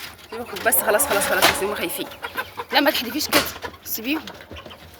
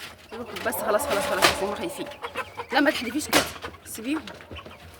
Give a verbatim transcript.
سيبكم بس، خلاص خلاص خلاص، بس هما خايفين. لا ما تحدفيش كده، سيبيهم.